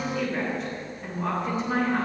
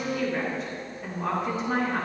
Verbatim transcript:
cigarette and walked into my house.